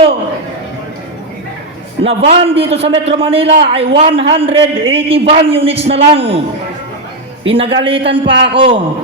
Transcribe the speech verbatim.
na van dito sa Metro Manila ay one hundred eighty van units na lang. Pinagalitan pa ako.